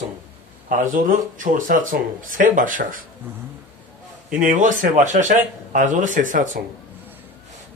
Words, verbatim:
هزار و چهارصد سوم سه بر شش این ایوا سه بر شش هزار و سیصد سوم